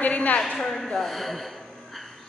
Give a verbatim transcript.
Getting that turn done.